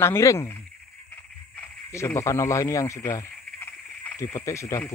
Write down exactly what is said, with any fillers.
Nah miring. Subhanallah, ini yang sudah dipetik sudah